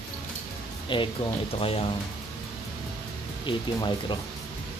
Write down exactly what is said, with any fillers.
Eh kung ito kayang eighty micro.